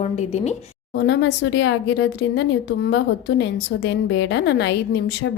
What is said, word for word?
ತಗೊಂಡಿದ್ದೀನಿ. ಸೋನಾ ಮಸೂರಿ ಆಗಿರೋದ್ರಿಂದ ನೀವು ತುಂಬ ಹೊತ್ತು ನೆನೆಸೋದೇನು ಬೇಡ. ನಾನು ಐದು ನಿಮಿಷ